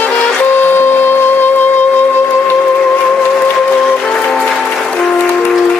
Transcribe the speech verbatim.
(no speech)